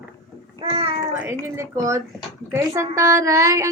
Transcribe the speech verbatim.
Ayun yung likod. Kay Santaray.